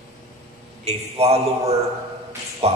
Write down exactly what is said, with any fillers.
A follower follows.